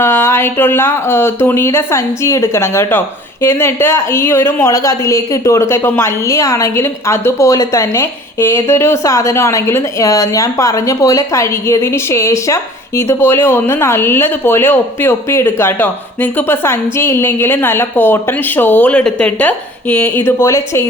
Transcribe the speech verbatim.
ആയിട്ടുള്ള തുണിയുടെ സഞ്ചി എടുക്കണം കേട്ടോ. എന്നിട്ട് ഈ ഒരു മുളക് അതിലേക്ക് ഇട്ട് കൊടുക്കുക. ഇപ്പോൾ മല്ലി ആണെങ്കിലും അതുപോലെ തന്നെ ഏതൊരു സാധനമാണെങ്കിലും ഞാൻ പറഞ്ഞ പോലെ കഴുകിയതിന് ശേഷം ഇതുപോലെ ഒന്ന് നല്ലതുപോലെ ഒപ്പി ഒപ്പി എടുക്കുക കേട്ടോ. നിങ്ങൾക്കിപ്പോൾ സഞ്ചി ഇല്ലെങ്കിൽ നല്ല കോട്ടൺ ഷോൾ എടുത്തിട്ട് ഇതുപോലെ ചെയ്ത്